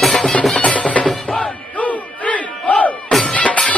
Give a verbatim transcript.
(no speech)